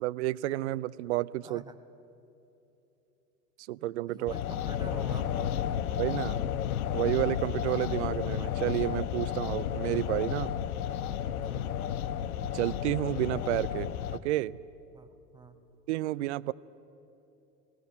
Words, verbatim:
मतलब एक सेकंड में मतलब बहुत कुछ हो। सुपर कंप्यूटर वाले, कंप्यूटर होगा वही ना, वही वाले कंप्यूटर वाले दिमाग में। चलिए मैं पूछता हूँ, मेरी पारी ना। चलती हूँ बिना पैर के, ओके, हाँ हाँ। चलती हूँ बिना